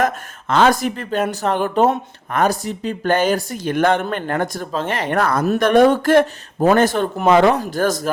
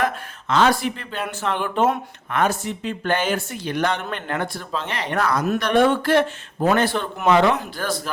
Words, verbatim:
RCB fans ஆகட்டும், RCB players எல்லாருமே நினச்சிருப்பாங்க. ஏன்னா அந்தளவுக்கு புவனேஸ்வர் குமாரும் ஜஸ்